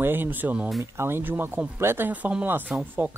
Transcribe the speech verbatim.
erre no seu nome, além de uma completa reformulação focada